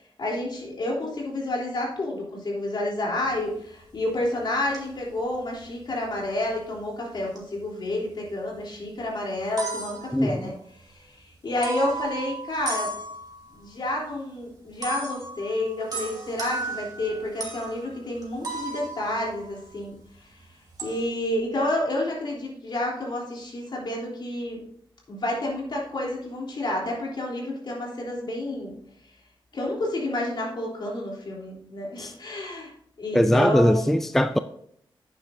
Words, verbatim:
A gente, eu consigo visualizar tudo, consigo visualizar, ah, e, e o personagem pegou uma xícara amarela e tomou café, eu consigo ver ele pegando a xícara amarela e tomando café, né? E aí eu falei, cara, já não, já não gostei, eu falei, será que vai ter? Porque assim, é um livro que tem um monte de detalhes, assim. E, então eu, eu já acredito já que eu vou assistir sabendo que vai ter muita coisa que vão tirar, até porque é um livro que tem umas cenas bem... que eu não consigo imaginar colocando no filme, né? Então, pesadas assim, escató.